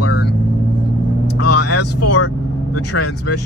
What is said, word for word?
learn. Uh, as for the transmission,